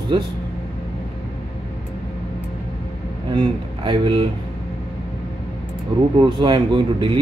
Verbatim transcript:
this, and I will root also I am going to delete.